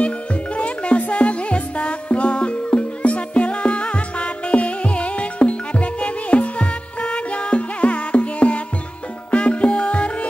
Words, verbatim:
(no speech)